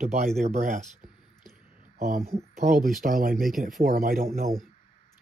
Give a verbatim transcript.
to buy their brass. Um, probably Starline making it for them, I don't know.